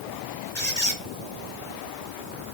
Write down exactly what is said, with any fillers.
(no speech)